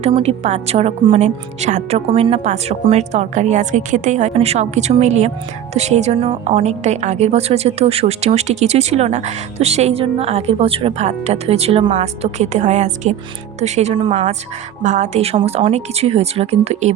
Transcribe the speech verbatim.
মোটামুটি পাঁচ ছ রকম মানে সাত রকমের না পাঁচ রকমের তরকারি আজকে খেতেই হয়, মানে সব কিছু মিলিয়ে। তো সেই জন্য অনেকটাই, আগের বছর যেহেতু ষষ্ঠী মষ্টি কিছুই ছিল না, তো সেই জন্য আগের বছরে ভাত টাত হয়েছিল, মাছ তো খেতে হয় আজকে, তো সেই জন্য মাছ ভাত এই সমস্ত অনেক কিছুই হয়েছিল। কিন্তু